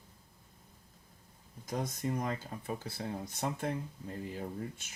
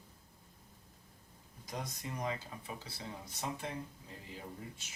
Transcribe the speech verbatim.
It does seem like I'm focusing on something, maybe a root